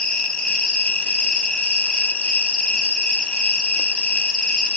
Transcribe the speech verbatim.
(no speech)